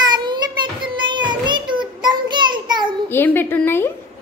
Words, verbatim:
ఏం పెట్టున్నాయి?